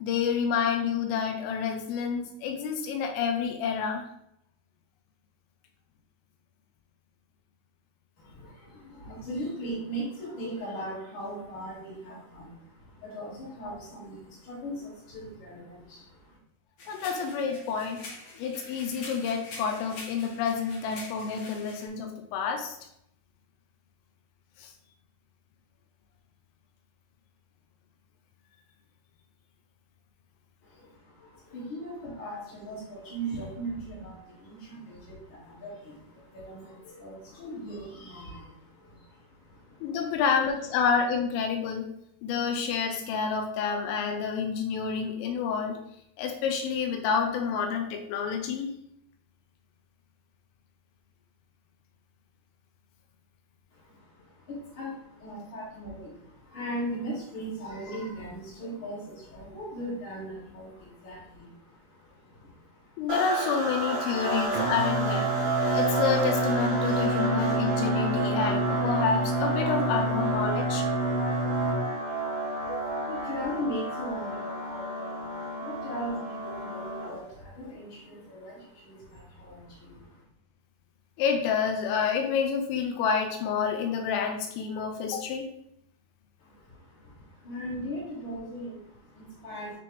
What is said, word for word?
They remind you that a resilience exists in every era. Absolutely, it makes you think about how far we have come, but also how some struggles are still relevant. Well, that's a great point. It's easy to get caught up in the present and forget the lessons of the past. Speaking of the past, I was watching a documentary about the ancient Egypt the other day. The pyramids are still blowing my mind. The pyramids are incredible. The sheer scale of them and the engineering involved, especially without the modern technology. It's uh, uh, fascinating. And the mystery surrounding them still persists. What was it done and how exactly? There are so many theories, aren't there? It's a testament to the human ingenuity and perhaps a bit of unknown knowledge. It really makes you wonder about the past. What tells me more about what other ancient civilizations might have achieved? It does. Uh, it makes you feel quite small in the grand scheme of history. And yet it also in- inspires